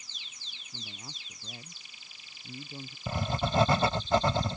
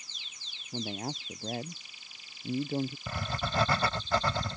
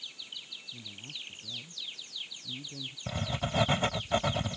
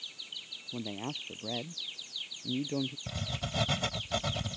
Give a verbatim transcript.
when they ask for bread, and you don't